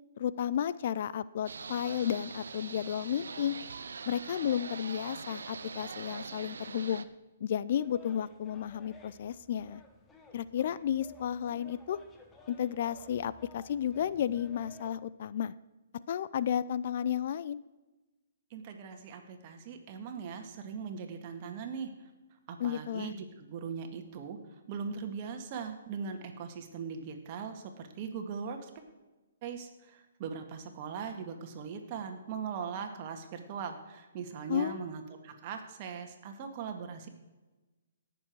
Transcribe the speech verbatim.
terutama cara upload file dan atur jadwal meeting. Mereka belum terbiasa aplikasi yang saling terhubung, jadi butuh waktu memahami prosesnya. Kira-kira di sekolah lain itu, integrasi aplikasi juga jadi masalah utama, atau ada tantangan yang lain? Integrasi aplikasi emang ya sering menjadi tantangan nih, apalagi Begitulah. jika gurunya itu belum terbiasa dengan ekosistem digital seperti Google Workspace. Beberapa sekolah juga kesulitan mengelola kelas virtual, misalnya Oh, mengatur hak akses atau kolaborasi